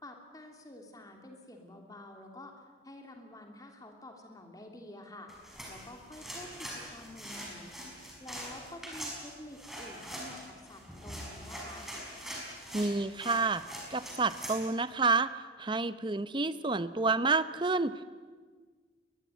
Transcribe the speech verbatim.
ปรับการสื่อสารเป็นเสียงเบาๆแล้วก็ให้รางวัลถ้าเขาตอบสนองได้ดีอะค่ะแล้วก็ค่อยเพิ่มกิจกรรมใหม่ๆแล้วก็จะมีเทคนิคอื่นที่เหมาะกับสัตว์โตนะคะมีค่ะกับสัตว์โตนะคะให้พื้นที่ส่วนตัวมากขึ้น